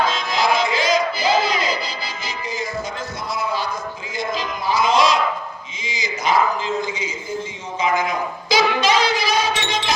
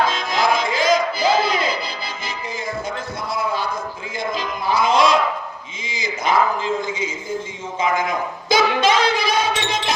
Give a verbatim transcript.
ಈಕೆಯ ಸರಿಸಮರಾದ ಸ್ತ್ರೀಯರನ್ನು ನಾನು ಈ ಧಾರಣಿಯೊಳಗೆ ಎಲ್ಲೆಲ್ಲಿಯೂ ಕಾಣೆನು.